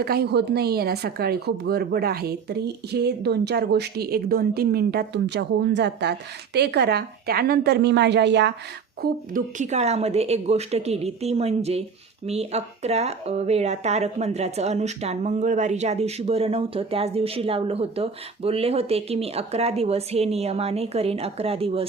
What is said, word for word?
काही होत नाही आहे ना, सकाळी खूप गडबड आहे, तरी हे दोन चार गोष्टी एक दोन तीन मिनटात तुमच्या होऊन जातात, ते करा. त्यानंतर मी माझ्या या खूप दुःखी काळामध्ये एक गोष्ट केली, ती म्हणजे मी अकरा वेळा तारक मंत्राचं अनुष्ठान मंगळवारी ज्या दिवशी बरं नव्हतं त्याच दिवशी लावलं होतं. बोलले होते की मी अकरा दिवस हे नियमाने करेन, अकरा दिवस